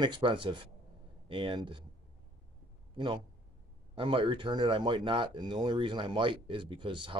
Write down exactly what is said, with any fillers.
expensive, and you know, I might return it, I might not, and the only reason I might is because how